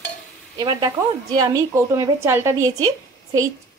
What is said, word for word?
এবার দেখো যে আমি কৌটো মেপে চালটা দিয়েছি সেই